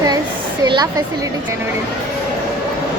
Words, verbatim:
ಎಲ್ಲ ಫೆಸಿಲಿಟೀಸ್ ನೋಡಿ.